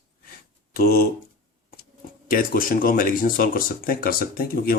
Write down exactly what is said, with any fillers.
तो क्या इस क्वेश्चन को हम एलिगेशन सॉल्व कर सकते हैं? कर सकते हैं, क्योंकि